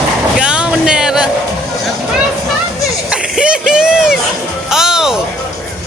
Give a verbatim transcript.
Go, Netta. Oh.